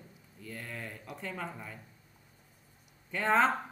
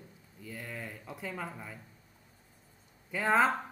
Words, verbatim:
耶、yeah, ，OK 吗？来 ，OK 啊。